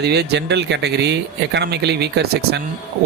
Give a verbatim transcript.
இதுவே general category, economically weaker section,